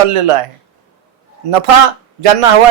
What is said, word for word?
चाललेलं आहे. नफा ज्यांना हवा